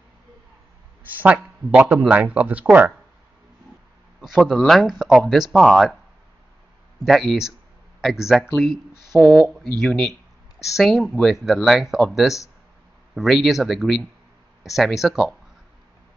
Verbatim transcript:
side bottom length of the square. For the length of this part, that is exactly four units. Same with the length of this radius of the green semicircle.